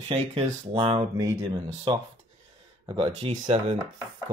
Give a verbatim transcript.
shakers, loud, medium and the soft. I've got a G seven